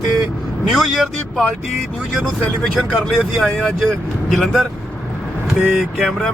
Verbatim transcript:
ਤੇ new year ਦੀ party new year ਨੂੰ celebration ਕਰਨ ਲਈ ਅਸੀਂ ਆਏ ਹਾਂ ਅੱਜ ਜਲੰਧਰ ਤੇ ਕੈਮਰਾ